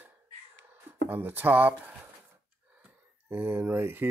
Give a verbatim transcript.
on the top and right here.